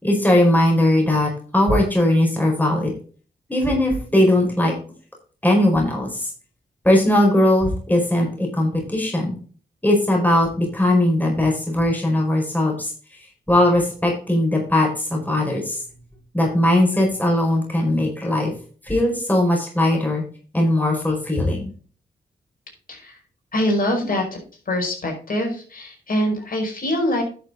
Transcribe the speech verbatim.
It's a reminder that our journeys are valid, even if they don't like anyone else. Personal growth isn't a competition, it's about becoming the best version of ourselves while respecting the paths of others. That mindsets alone can make life feel so much lighter and more fulfilling. I love that perspective, and I feel like